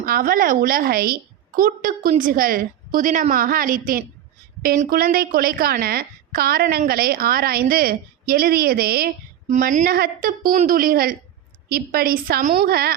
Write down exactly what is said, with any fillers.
அவல உலகை கூட்டு குஞ்சுகள் புதினமாக அளித்தேன். பெண் குழந்தை கொலைக்கான காரணங்களை ஆராய்ந்து எழுதியதே மண்ணகத்து பூந்துளிகள். இப்படி சமூக